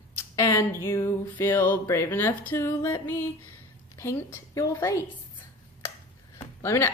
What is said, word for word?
And you feel brave enough to let me paint your face. Let me know.